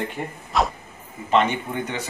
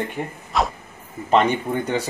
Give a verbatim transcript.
देखिए पानी पूरी तरह से